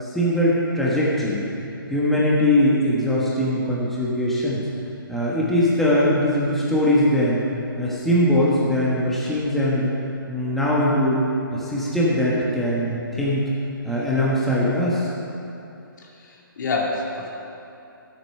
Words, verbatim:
single trajectory, humanity exhausting conjugations. Uh, it is the it is into stories, then uh, symbols, then machines, and now into a system that can think uh, alongside us. Yeah, of